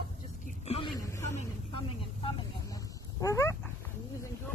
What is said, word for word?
just keep coming and coming and coming and coming and, uh, mm-hmm. and using